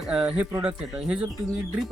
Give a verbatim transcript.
हे प्रोडक्ट येतं. हे जर तुम्ही ड्रीप